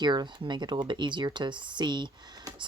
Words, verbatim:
here, make it a little bit easier to see.